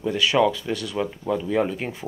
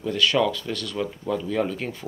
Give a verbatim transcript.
with the sharks, this is what, what we are looking for.